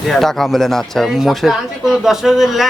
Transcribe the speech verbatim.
টাকা মেলে না। আচ্ছা মোষের কোনো দর্শকের